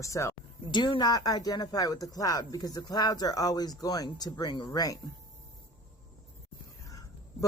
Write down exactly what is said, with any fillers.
yourself. Do not identify with the cloud, because the clouds are always going to bring rain.